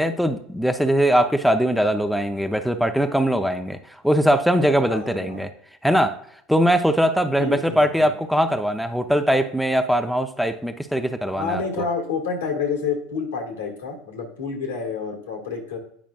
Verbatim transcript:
तो जैसे जैसे आपकी शादी में ज़्यादा लोग आएंगे, बैचलर पार्टी में कम लोग आएंगे, उस हिसाब से हम जगह बदलते रहेंगे, है ना। तो मैं सोच रहा था बैचलर पार्टी आपको कहाँ करवाना है, होटल टाइप में या फार्म हाउस टाइप में, किस तरीके से करवाना हाँ है नहीं, आपको? थोड़ा ओपन टाइप रहे, जैसे पूल पार्टी टाइप का, मतलब पूल भी रहे और प्रॉपर एक